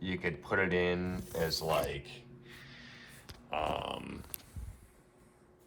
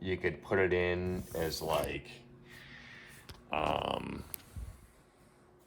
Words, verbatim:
You could put it in as like, um,